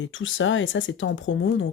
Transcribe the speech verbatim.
et tout ça et ça, c'était en promo donc